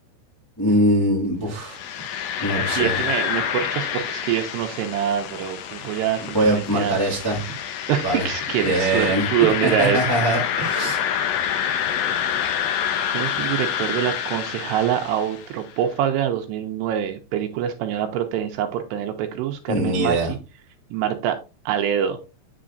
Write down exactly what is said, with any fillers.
Mm, uf, no lo Y sé. eso me, me corchas porque es que yo eso no sé nada, pero voy a Voy a simplemente marcar a... esta. Vale, Si quieres, bien. suertudo, mira esto. ¿Quién es el director de La concejala autropófaga dos mil nueve? Película española protagonizada por Penélope Cruz, Carmen Ni idea. Machi y Marta Aledo.